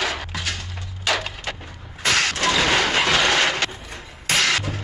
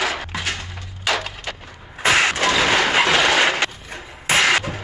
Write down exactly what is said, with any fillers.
(no speech)